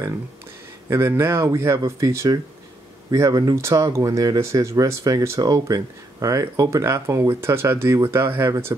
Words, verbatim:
And, and then now we have a feature, we have a new toggle in there that says rest finger to open. Alright, open iPhone with Touch I D without having to